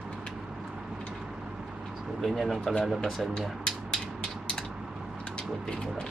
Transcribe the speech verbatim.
So, ganyan ang kalalabasan niya. Puti mo lang.